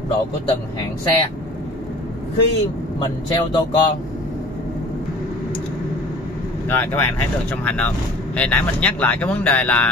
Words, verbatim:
tốc độ của từng hạng xe khi mình xe ô tô con. Rồi các bạn thấy đường song hành không? Thì nãy mình nhắc lại cái vấn đề là